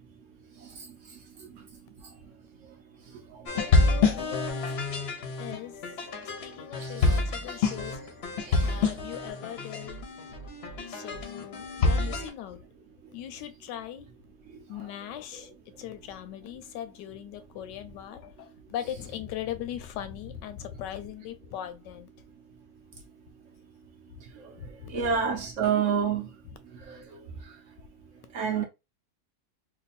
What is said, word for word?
Yes. Speaking of responsible shows, have you ever done so? You're missing out. You should try MASH. It's a dramedy set during the Korean War, but it's incredibly funny and surprisingly poignant. Yeah, so and